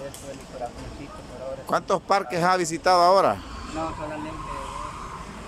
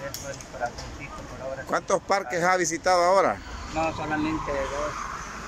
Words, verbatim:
Eso es el corazoncito por ahora. ¿Cuántos parques ha visitado ahora? No, solamente dos.